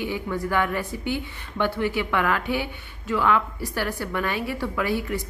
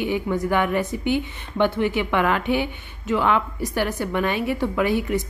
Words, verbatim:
एक मज़ेदार रेसिपी बथुए के पराठे जो आप इस तरह से बनाएंगे तो बड़े ही क्रिस्पी